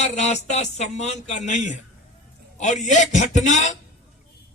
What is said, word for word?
रास्ता सम्मान का नहीं है और ये घटना